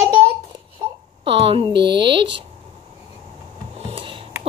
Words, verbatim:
on beach.